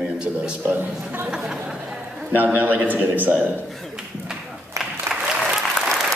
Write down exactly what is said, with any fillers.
into this, but now, now I get to get excited.